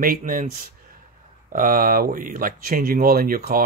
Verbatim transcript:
maintenance, uh, like changing oil in your car.